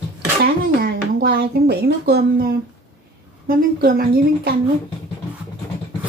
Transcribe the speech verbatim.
Sáng ở nhà hôm qua trứng biển nấu cơm, nấu miếng cơm ăn với miếng canh đó.